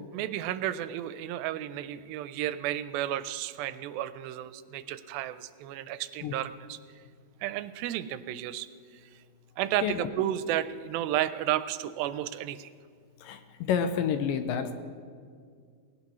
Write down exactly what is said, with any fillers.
Maybe hundreds and ev- you know every na- you know year marine biologists find new organisms. Nature thrives even in extreme darkness and, and freezing temperatures. Yeah, Antarctica proves that you know life adapts to almost anything. definitely. That's